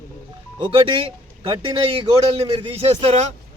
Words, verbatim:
ఒకటి, కట్టిన ఈ గోడల్ని మీరు తీసేస్తారా?